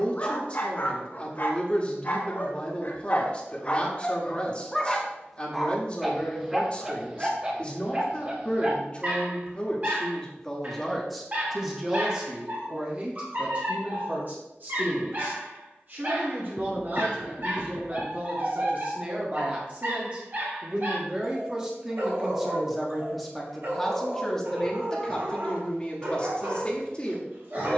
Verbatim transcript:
Culture taught a believer's deep and vital parts that laps our breasts and rends our very heartstrings is not that burn trained poet schemes with all his arts, 'tis jealousy or hate that human hearts stings. Surely you do not imagine that these young men fell into such a snare by accident, when the very first thing that concerns every prospective passenger is the name of the captain to whom he entrusts his safety.